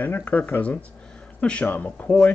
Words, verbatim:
and Kirk Cousins, LaShawn McCoy,